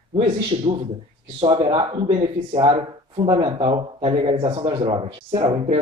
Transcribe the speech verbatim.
Não existe dúvida que só haverá um beneficiário fundamental da legalização das drogas. Será o empresário.